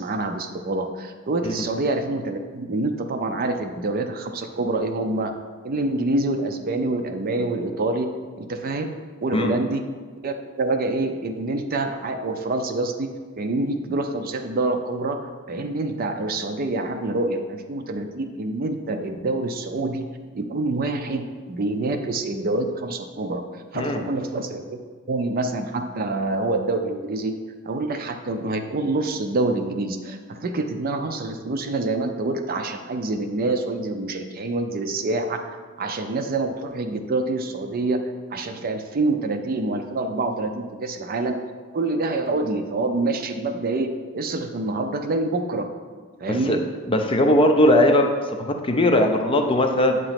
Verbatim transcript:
عنها باستفاضه. دلوقتي السعوديه ألفين وثلاثين، لان انت طبعا عارف الدوريات الخمسه الكبرى ايه هم: الانجليزي والاسباني والالماني والايطالي، انت فاهم، والهولندي. ده بقى ايه ان انت ع- والفرنسي قصدي، لان دول خمسيات الدوري الكبرى. فان انت او السعوديه عامله رؤيه ألفين وثلاثين ان انت الدوري السعودي يكون واحد بينافس الدوريات الخمسه الكبرى. حضرتك كنا في مصر يكون مثلا حتى هو الدوري الانجليزي، اقول لك حتى انه هيكون نص الدوري الانجليزي. ففكره ان انا هصرف الفلوس هنا زي ما انت قلت عشان اجذب الناس واجذب المشجعين واجذب السياحه، عشان الناس زي ما بتروح انجلترا تيجي السعوديه، عشان في ألفين وثلاثين وألفين وأربعة وثلاثين في كاس العالم، كل ده هيعود لي. فهو ماشي بمبدا ايه؟ اصرف النهارده تلاقي بكره، بس فاهمني؟ بس جابوا برضه لعيبه بصفقات كبيره، يعني رونالدو مثلا